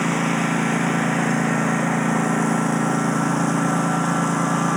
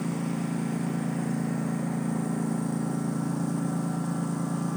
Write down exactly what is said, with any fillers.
(no speech)